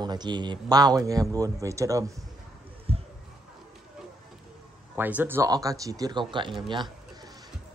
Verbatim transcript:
này thì bao anh em luôn về chất âm, quay rất rõ các chi tiết góc cạnh em nhá.